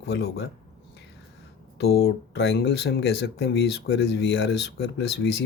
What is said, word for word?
Equal होगा। तो triangle से हम कह सकते हैं we square is we are square plus we C